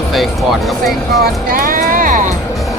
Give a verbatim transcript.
ใส่คอร์ดครับใส่คอร์ดจ้า